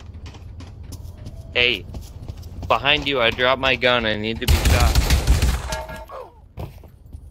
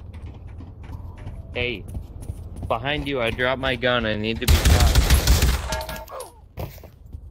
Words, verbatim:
Hey, behind you, I dropped my gun. I need to be shot.